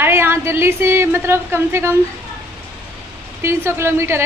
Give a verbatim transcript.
अरे यहाँ दिल्ली से मतलब कम से कम तीन सौ किलोमीटर है।